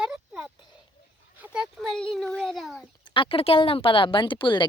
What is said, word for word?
అక్కడికి వెళ్దాం పదా బంతిపూల దగ్గర.